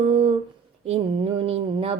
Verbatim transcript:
ಇನ್ನು ನಿನ್ನ